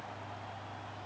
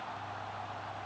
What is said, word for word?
(no speech)